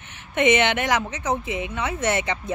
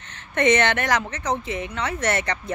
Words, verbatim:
Thì đây là một cái câu chuyện nói về cặp vợ